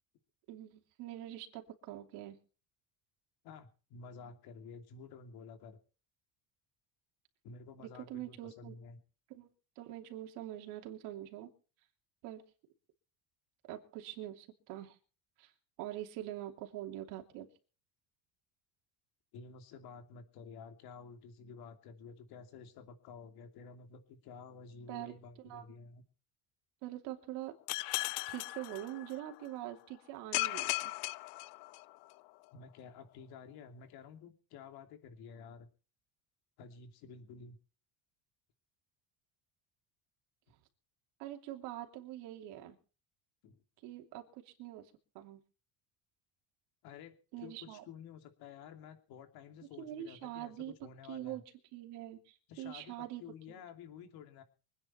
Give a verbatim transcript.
मेरा रिश्ता पक्का हो गया है। हाँ, मजाक कर रही है, झूठ मत बोला कर। मेरे को देखो, मजाक तुम्हें बिल्कुल जो सम, पसंद नहीं है। तुम तुम्हें जो समझना तुम समझो, पर अब कुछ नहीं हो सकता, और इसीलिए मैं आपको फोन नहीं उठाती अब। ये मुझसे बात मत कर यार, क्या उल्टी सीधी बात कर रही है तू? कैसे रिश्ता पक्का हो गया तेरा? मतलब कि क्या अजीबो पहले गरीब तो बातें कर ना रही है यार। पहले तो आप थोड़ा ठीक से बोलो, मुझे ना आपकी आवाज ठीक से आ नहीं रही है। मैं क्या, अब ठीक आ रही है? मैं कह रहा हूँ तू क्या बातें कर रही है यार, अजीब सी बिल्कुल ही। अरे जो बात है वो यही है कि अब कुछ नहीं हो सकता। अरे क्यों मेरी कुछ क्यों शादी नहीं हो सकता यार? मैं बहुत टाइम से क्योंकि सोच भी मेरी रहा था कि ऐसा शादी कुछ होने पक्की वाला हो है। चुकी है। तो मेरी शादी शादी पक्की हुई पक्की है, हो अभी चुकी हुई थोड़ी ना।